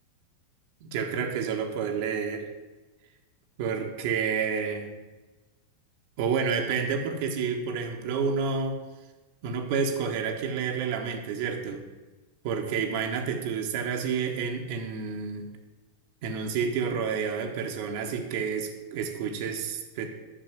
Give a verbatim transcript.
Yo creo que solo puedes leer, porque, o bueno, depende porque si, por ejemplo, uno, uno puede escoger a quién leerle la mente, ¿cierto? Porque imagínate tú estar así en, en, en un sitio rodeado de personas y que es- escuches,